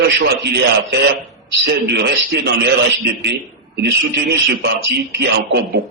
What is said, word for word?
Le choix qu'il y a à faire, c'est de rester dans le R H D P et de soutenir ce parti qui a encore beaucoup